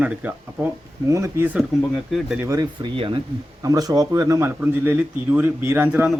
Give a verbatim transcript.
എടുക്കുക. അപ്പോൾ മൂന്ന് പീസ് എടുക്കുമ്പോൾ നിങ്ങൾക്ക് ഡെലിവറി ഫ്രീ ആണ്. നമ്മുടെ ഷോപ്പ് വരുന്നത് മലപ്പുറം ജില്ലയിൽ തിരൂർ ബീരാഞ്ചിറ എന്ന്